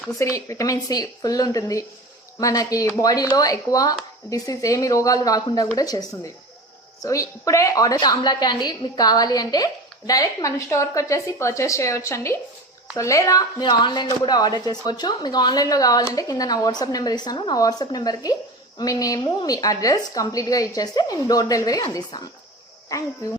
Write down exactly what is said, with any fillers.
ఉసిరి vitamin C full ఉంటుంది, మనకి బాడీలో ఎక్కువ డిసీజ్ ఏమి రోగాలు రాకుండా కూడా చేస్తుంది. సో ఇప్పుడే ఆర్డర్ ఆమ్లా క్యాండీ మీకు కావాలి అంటే డైరెక్ట్ మన స్టోర్కి వచ్చేసి పర్చేస్ చేయవచ్చండి. సో లేదా మీరు ఆన్లైన్లో కూడా ఆర్డర్ చేసుకోవచ్చు. మీకు ఆన్లైన్లో కావాలంటే కింద నా వాట్సాప్ నెంబర్ ఇస్తాను, నా వాట్సాప్ నెంబర్కి మీ నేము మీ అడ్రస్ కంప్లీట్గా ఇచ్చేస్తే నేను డోర్ డెలివరీ అందిస్తాను. Thank you.